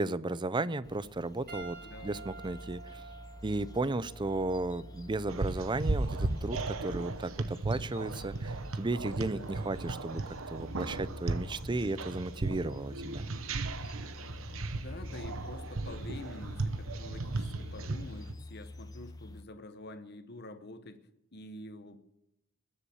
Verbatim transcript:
без образования, просто работал, вот где смог найти. И понял, что без образования вот этот труд, который вот так вот оплачивается, тебе этих денег не хватит, чтобы как-то воплощать твои мечты, и это замотивировало тебя. Да, да и просто по времени, если так логически подумать, я смотрю, что без образования иду работать, и